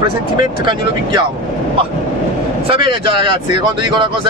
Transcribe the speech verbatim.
presentimento che glielo picchiamo. Ma sapete già ragazzi che quando dico una cosa